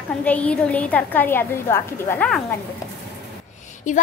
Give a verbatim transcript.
ಯಾಕಂದರೆ ಈರುಳ್ಳಿ ತರಕಾರಿ ಅದು ಇದು ಹಾಕಿದ್ದೀವಲ್ಲ ಹಂಗನ್ಬಿಟ್ಟು.